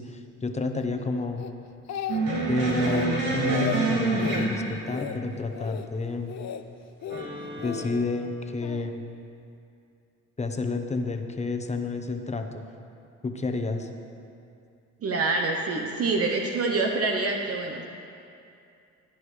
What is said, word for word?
yo trataría como de no respetar, pero tratar de decide que de hacerle entender que esa no es el trato. ¿Tú qué harías? Claro, sí, sí, de hecho yo esperaría que, bueno,